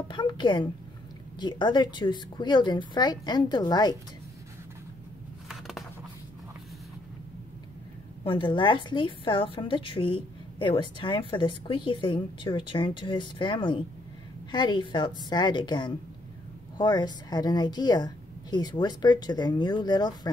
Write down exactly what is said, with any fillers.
pumpkin. The other two squealed in fright and delight. When the last leaf fell from the tree, it was time for the squeaky thing to return to his family. Hattie felt sad again. Horace had an idea. He whispered to their new little friend.